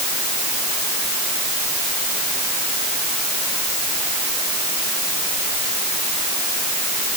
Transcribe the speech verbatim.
(no speech)